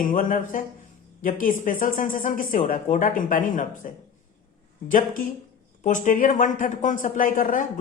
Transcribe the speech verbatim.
Lingual nerve से, जबकि special sensation किससे हो रहा है? कोडा टिम्पैनी नर्व से। जबकि पोस्टेरियर वन थर्ड कौन सप्लाई कर रहा है?